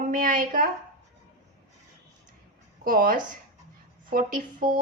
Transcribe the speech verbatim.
में आएगा cos forty four